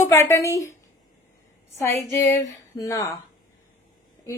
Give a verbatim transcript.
প্যাটার্নই সাইজের না,